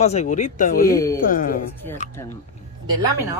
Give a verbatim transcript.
segurita, sí, bonita. Sí, es cierto. De lámina.